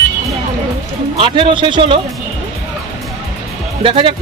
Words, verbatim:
আঠেরো শেষ হলো, দেখা যাক